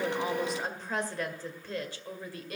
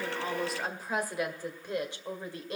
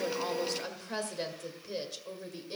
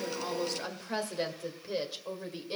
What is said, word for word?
An almost unprecedented pitch over the